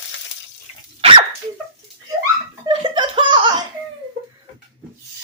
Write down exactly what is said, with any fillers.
(no speech)